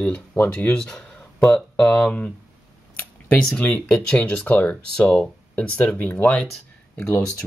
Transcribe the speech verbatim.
want to use, but um, basically it changes color. So instead of being white, it glows to